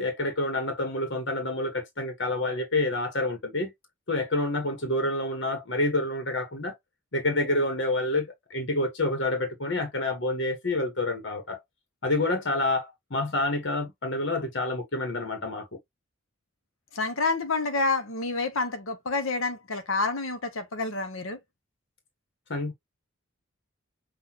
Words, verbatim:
ఎక్కడెక్కడ ఉన్న అన్న తమ్ములు, సొంత అన్న తమ్ములు ఖచ్చితంగా కలవాలి అని చెప్పి ఏదో ఆచారం ఉంటది. సో, ఎక్కడ ఉన్నా కొంచెం దూరంలో ఉన్నా, మరీ దూరంలో ఉంటే కాకుండా దగ్గర దగ్గరగా ఉండేవాళ్ళు ఇంటికి వచ్చి ఒక చోట పెట్టుకొని అక్కడ భోంచేసి వెళ్తారనమాట. అది గూడా చాలా మా స్థానిక పండుగలో అది చాలా ముఖ్యమైనదనమాట మాకు. సంక్రాంతి పండుగ మీ వైపు అంత గొప్పగా చేయడానికి గల కారణం ఏమిటో చెప్పగలరా మీరు? సం